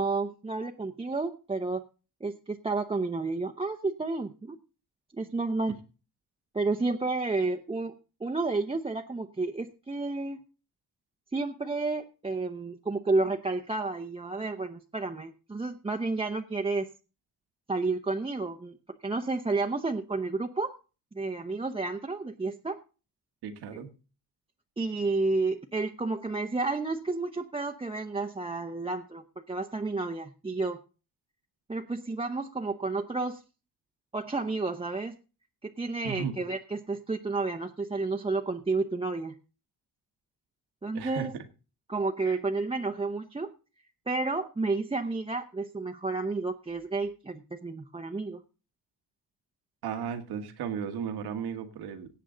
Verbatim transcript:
no, no hablé contigo, pero es que estaba con mi novio. Y yo, ah, sí, está bien, ¿no? Es normal. Pero siempre un- uno de ellos era como que, es que siempre em, como que lo recalcaba y yo, a ver, bueno, espérame. Entonces, más bien ya no quieres salir conmigo, porque no sé, salíamos en- con el grupo de amigos de antro, de fiesta, Sí, claro. y él como que me decía, ay, no, es que es mucho pedo que vengas al antro, porque va a estar mi novia. Y yo, pero pues si vamos como con otros ocho amigos, ¿sabes? ¿Qué tiene que ver que estés tú y tu novia? No estoy saliendo solo contigo y tu novia. Entonces, como que con él me enojé mucho, pero me hice amiga de su mejor amigo, que es gay, que ahorita es mi mejor amigo. Ah, entonces cambió a su mejor amigo por el,